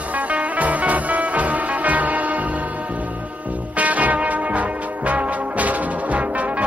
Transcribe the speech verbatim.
(no speech)